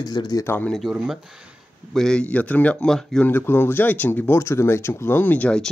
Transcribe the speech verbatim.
edilir diye tahmin ediyorum ben. E, yatırım yapma yönünde kullanılacağı için, bir borç ödemek için kullanılmayacağı için